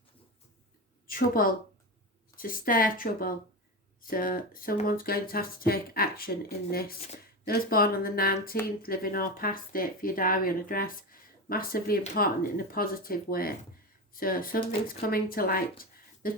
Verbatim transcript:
trouble, to stir trouble. So someone's going to have to take action in this. Those born on the nineteenth, living or past date for your diary and address, massively important in a positive way. So something's coming to light. The